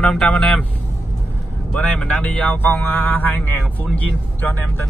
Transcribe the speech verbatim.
năm trăm anh em. Bữa nay mình đang đi giao con hai ngàn full zin cho anh em trên